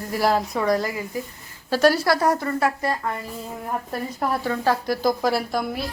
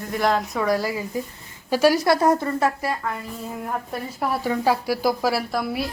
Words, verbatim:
तिला सोडायला गेलते तर तनिष्का आता हातरून टाकते आणि हात तनिष्का हातरून टाकते तोपर्यंत मी